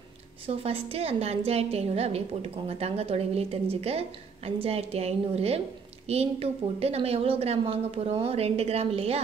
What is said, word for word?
So first அந்த அஞ்சாயிரத்தி ஐநூறு அப்படியே போட்டுக்கோங்க. தங்கத்தோட விலை தெரிஞ்சுக்க அஞ்சாயிரத்தி ஐநூறு இன்ட்டு போட்டு நம்ம எவ்வளோ கிராம் வாங்க போகிறோம், ரெண்டு கிராம் இல்லையா,